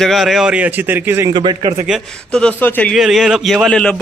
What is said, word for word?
जगह रहे और ये अच्छी तरीके से इंक्यूबेट कर सके। तो दोस्तों चलिए ये ये वाले लव